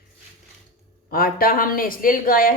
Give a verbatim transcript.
आटा हमने इसलिए लगाया है